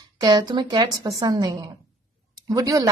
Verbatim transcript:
क्या तुम्हें कैट्स पसंद नहीं है? Would you